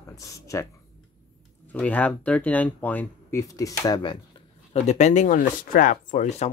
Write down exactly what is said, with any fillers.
Let's check. So we have thirty-nine point five seven. So depending on the strap, for example,